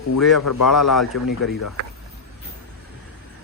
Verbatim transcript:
ਪੂਰੇ ਆ ਫਿਰ ਬਾਹਲਾ ਲਾਲਚ ਵੀ ਨਹੀਂ ਕਰੀਦਾ।